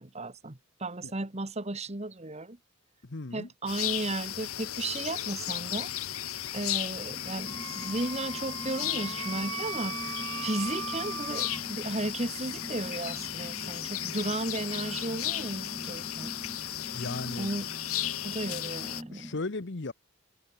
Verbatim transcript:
bazen. Ben Ya mesela hep masa başında duruyorum. Hımm. Hep aynı yerde pek bir şey yapmasam da eee, yani zihnen çok yorulmuyorsun belki ama fiziken böyle bir hareketsizlik de yoruyor aslında insanı. Çok durağan bir enerji oluyor ya duruyorken. Yani Onu, o da yoruyor yani. şöyle bir